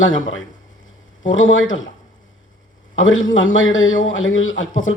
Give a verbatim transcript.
അല്ല ഞാൻ പറയുന്നത്, പൂർണ്ണമായിട്ടല്ല. അവരിൽ നന്മയുടെയോ അല്ലെങ്കിൽ അല്പസ്വല്പ